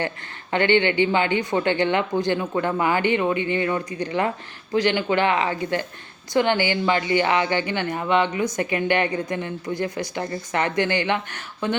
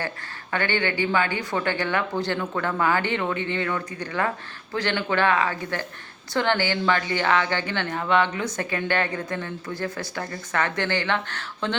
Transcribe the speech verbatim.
Already ready ಮಾಡಿ ಫೋಟೋಗೆಲ್ಲ ಪೂಜೆನೂ ಕೂಡ ಮಾಡಿ ನೋಡಿ, ನೀವು ನೋಡ್ತಿದ್ದೀರಲ್ಲ ಪೂಜೆನೂ ಕೂಡ ಆಗಿದೆ. ಸೊ ನಾನು ಏನು ಮಾಡಲಿ, ಹಾಗಾಗಿ ನಾನು ಯಾವಾಗಲೂ ಸೆಕೆಂಡ್ ಡೇ ಆಗಿರುತ್ತೆ ನನ್ನ ಪೂಜೆ, ಫಸ್ಟ್ ಆಗೋಕ್ಕೆ ಸಾಧ್ಯನೇ ಇಲ್ಲ. ಒಂದೊಂದು